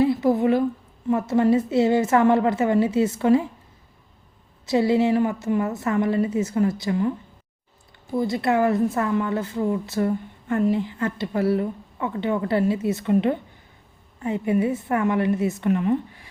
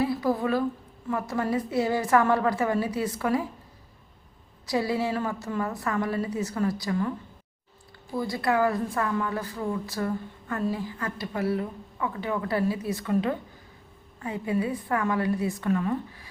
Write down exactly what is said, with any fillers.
పువ్వులు మొత్తం అన్నీ ఏవేవి సామాన్లు పడితే అవన్నీ తీసుకొని చెల్లి నేను మొత్తం సామాన్లన్నీ తీసుకొని వచ్చాము. పూజకి కావాల్సిన సామాన్లు, ఫ్రూట్స్ అన్నీ, అరటిపళ్ళు ఒకటి ఒకటి అన్నీ తీసుకుంటూ అయిపోయింది. సామాన్లన్నీ తీసుకున్నాము.